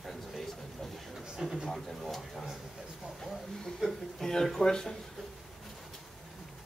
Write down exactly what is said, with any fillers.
friend's basement, but I haven't talked to him in a long time. Any other questions?